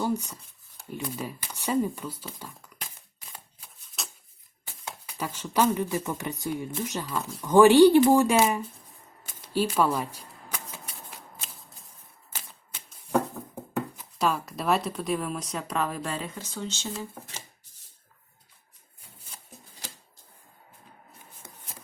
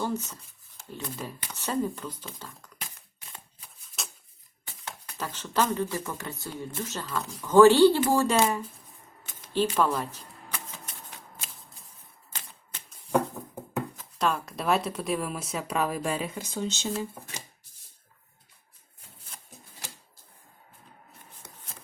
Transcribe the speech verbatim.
сонце, люди, це не просто так. Так що там люди попрацюють дуже гарно. Горіть буде і палать. Так, давайте подивимося правий берег Херсонщини.